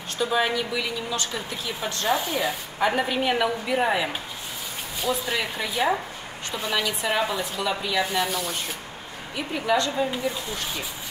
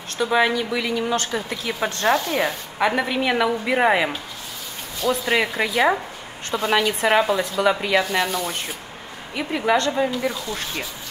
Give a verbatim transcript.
чтобы они были немножко такие поджатые. Одновременно убираем острые края, чтобы она не царапалась, была приятная на ощупь. И приглаживаем верхушки.